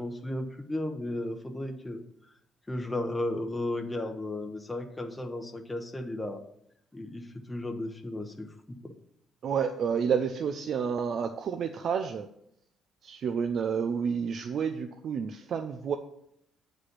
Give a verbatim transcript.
Je m'en souviens plus bien, mais heu, faudrait que que je la re re-regarde, heu, mais c'est vrai que comme ça, Vincent Cassel, il a il il fait toujours des films assez fous, quoi. Ouais, euh, il avait fait aussi un, un court-métrage sur une euh, où il jouait du coup une femme voix.